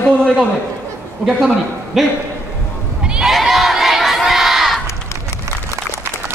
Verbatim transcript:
最高の笑顔でお客様に礼。